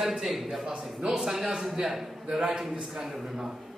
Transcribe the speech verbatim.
Same thing they are passing. No sannyasis there. They are writing this kind of remark.